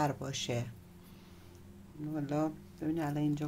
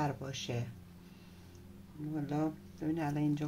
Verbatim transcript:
باشه. حالا ببینید الان اینجا